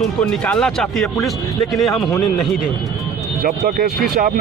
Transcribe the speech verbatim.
उनको निकालना चाहती है पुलिस, लेकिन ये हम होने नहीं देंगे। जब तक एसपी साहब